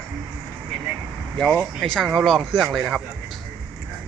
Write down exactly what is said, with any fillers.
เดี๋ยวให้ช่างเขาลองเครื่องเลยนะครับ